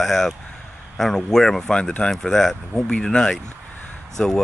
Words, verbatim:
I have. I don't know where I'm going to find the time for that. It won't be tonight. So. Uh,